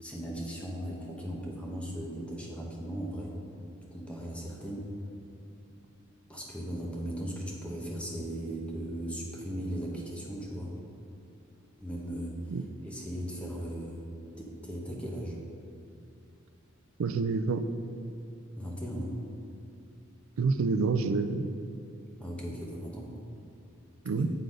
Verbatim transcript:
C'est une addiction avec laquelle on peut vraiment se détacher rapidement, en vrai, comparé à certaines. Parce que dans un premier temps, ce que tu pourrais faire, c'est de supprimer les applications, tu vois. Même euh, essayer de faire... Euh, T'as quel âge? Moi, j'en ai eu vingt. vingt et un ans? Non, j'en ai eu vingt, je l'ai. Ah, ok, ok, t'as vingt ans. Oui.